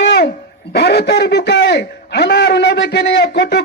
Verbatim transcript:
ভারতের বুকে আমার নবীকে নিয়ে কটু